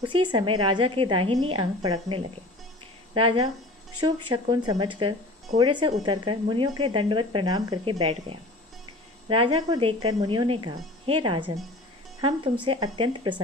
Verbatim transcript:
उसी समय राजा के दाहिनी अंग फड़कने लगे। राजा शुभ शकुन समझकर घोड़े से उतरकर मुनियों के दंडवत प्रणाम करके बैठ गया। राजा को देखकर मुनियों ने कहा, हे राजन, हम तुमसे अत्यंत प्रसन्न